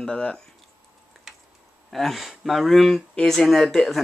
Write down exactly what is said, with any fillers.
Remember that. Uh, my room is in a bit of a